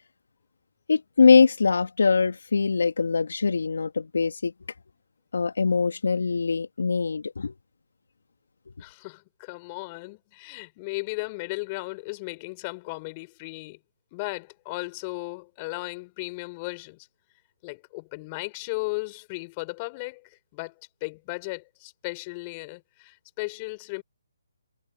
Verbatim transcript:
It makes laughter feel like a luxury, not a basic uh, emotional le- need. Come on. Maybe the middle ground is making some comedy free, but also allowing premium versions like open mic shows free for the public, but big budget, specially uh, specials. Rem-